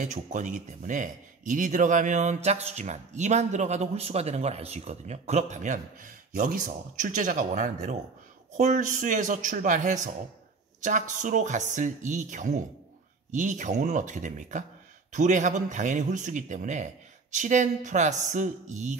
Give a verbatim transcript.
조건이기 때문에 일이 들어가면 짝수지만 이만 들어가도 홀수가 되는 걸 알 수 있거든요. 그렇다면 여기서 출제자가 원하는 대로 홀수에서 출발해서 짝수로 갔을 이 경우, 이 경우는 어떻게 됩니까? 둘의 합은 당연히 홀수이기 때문에 칠 엔 플러스 이가